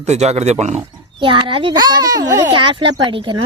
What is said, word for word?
ஜாக்கிரதையா பண்ணணும். யாராவது இத படிக்கும்போது கேர்ஃபுல்லா படிக்கணும்.